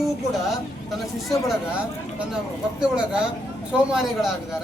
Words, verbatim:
ಕೂಡ ತನ್ನ ಶಿಷ್ಯ ಬಳಗ ತನ್ನ ಭಕ್ತ ಬಳಗ ಸೋಮಾರಿಗಳಾಗಿದ್ದಾರೆ.